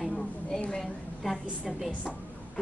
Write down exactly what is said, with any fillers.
Amen. That is the best.